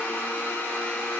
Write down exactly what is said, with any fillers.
(no speech)